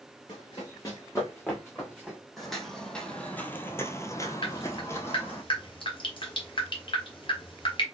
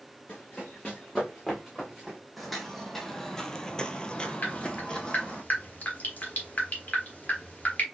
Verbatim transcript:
(no speech)